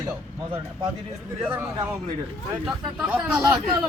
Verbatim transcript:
মজা না পাতি রে